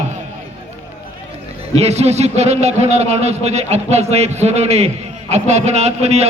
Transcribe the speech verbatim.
यशस्वी करून दाखवणार माणूस म्हणजे आप्पासाहेब सोनवणे. आप्पा आपण आतमध्ये